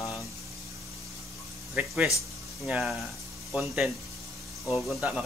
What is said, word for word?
uh, request nga content o unta